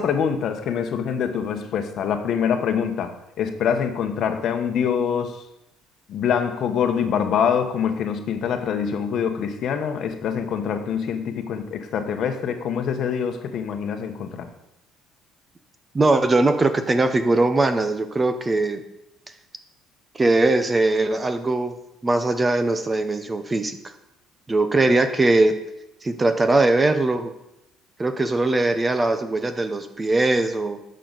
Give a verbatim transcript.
preguntas que me surgen de tu respuesta. La primera pregunta, ¿esperas encontrarte a un Dios blanco, gordo y barbado como el que nos pinta la tradición judeocristiana? ¿Esperas encontrarte un científico extraterrestre? ¿Cómo es ese Dios que te imaginas encontrar? No, yo no creo que tenga figura humana. Yo creo que, que debe ser algo más allá de nuestra dimensión física. Yo creería que si tratara de verlo, creo que solo le vería las huellas de los pies o,